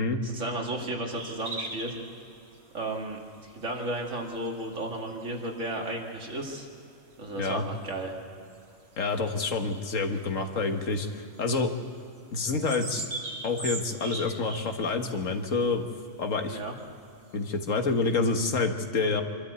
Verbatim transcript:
Mhm. Es ist einfach so viel, was da zusammenspielt. Ähm, die Gedanken dahinter und so, wo auch nochmal regiert wird, wer eigentlich ist. Also das ja. war einfach geil. Ja, doch, ist schon sehr gut gemacht eigentlich. Also, es sind halt auch jetzt alles erstmal Staffel eins Momente, aber ich, ja. wenn ich jetzt weiter überlege, also es ist halt der